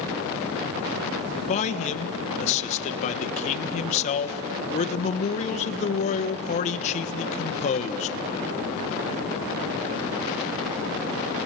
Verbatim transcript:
By him, assisted by the king himself, were the memorials of the royal party chiefly composed.